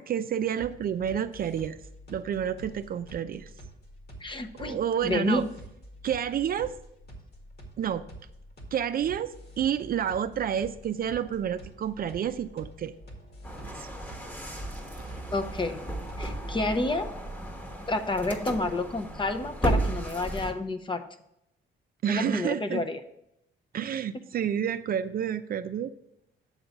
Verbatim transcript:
¿qué sería lo primero que harías? Lo primero que te comprarías. Uy, o bueno, no. ¿Qué harías? No. ¿Qué harías? Y la otra es, ¿qué sería lo primero que comprarías y por qué? Ok. ¿Qué haría? Tratar de tomarlo con calma para que no me vaya a dar un infarto. Es lo primero que yo haría. Sí, de acuerdo, de acuerdo.